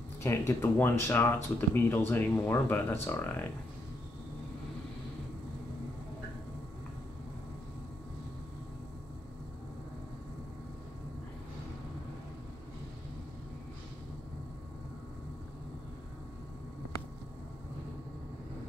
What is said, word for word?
Can't get the one shots with the Beatles anymore, but that's all right.